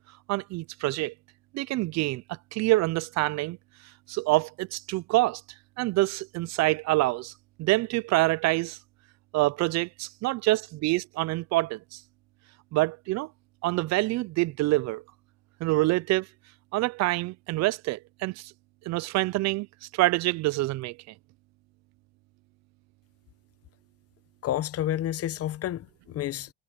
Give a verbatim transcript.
on each project, they can gain a clear understanding so of its true cost. And this insight allows them to prioritize uh, projects not just based on importance, but you know on the value they deliver, you know, relative on the time invested, and you know strengthening strategic decision making. Cost awareness is often